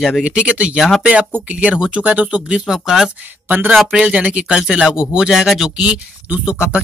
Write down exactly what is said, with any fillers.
जाएगी। ठीक है, तो यहाँ पे आपको क्लियर हो चुका है दोस्तों। ग्रीष्म अवकाश पंद्रह अप्रैल यानी कि कल से लागू हो जाएगा, जो कि दोस्तों कब तक